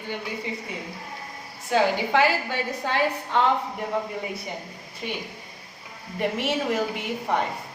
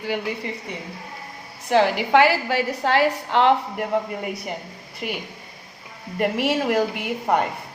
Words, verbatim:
It will be fifteen. So, divided by the size of the population, three. The mean will be five.